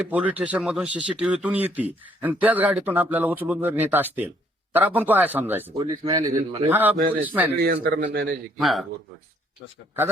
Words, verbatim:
Police station मधून सीसीटीव्हीतून येते आणि त्याच गाडीतून आपल्याला उचलून जर नेत असतील तर आपण काय समजायचं? पोलीस मॅनेज हा पोलीस मॅनेज यंत्रणा मॅनेज